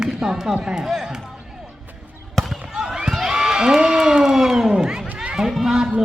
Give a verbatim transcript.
สิบสองต่อแปดค่ะโอ้ไม่พลาดเลย